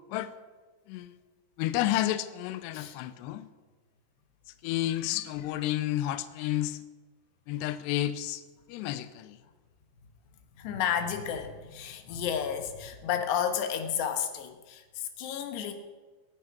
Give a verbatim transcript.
But mm, winter has its own kind of fun too. Skiing, snowboarding, hot springs, winter trips, feel magical. Magical, yes, but also exhausting. Skiing